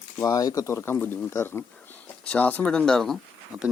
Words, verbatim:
വായൊക്കെ തുറക്കാൻ ബുദ്ധിമുട്ടായിരുന്നു, ശ്വാസം വിടണ്ടായിരുന്നു. അപ്പം